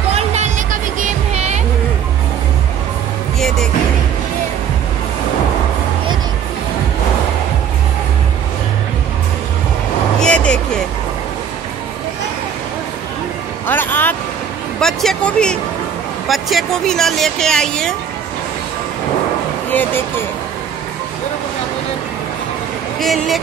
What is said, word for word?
Ball डालने का भी गेम है। ये देखिए, ये देखिए, ये देखिए। और आप बच्चे को भी बच्चे को भी ना लेके आइए। ये देखिए, खेलने